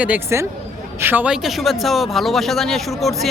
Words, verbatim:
দেখছেন, সবাইকে শুভেচ্ছা ও ভালোবাসা জানিয়ে শুরু করছি